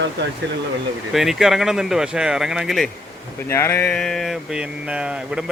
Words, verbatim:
അപ്പോൾ എനിക്ക് ഇറങ്ങണമെന്നുണ്ട്, പക്ഷേ ഇറങ്ങണമെങ്കിലേ ഇപ്പം ഞാൻ പിന്നെ ഇവിടം